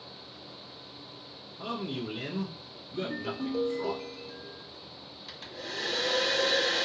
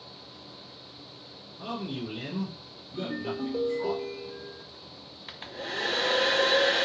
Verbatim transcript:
Harmony, you Lynn. You have nothing to flaunt.